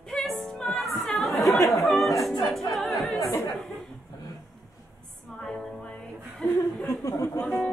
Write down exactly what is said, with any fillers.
Pissed myself from crotch to toes. Smile and wave.